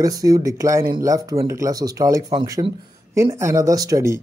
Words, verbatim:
Progressive decline in left ventricular systolic function in another study.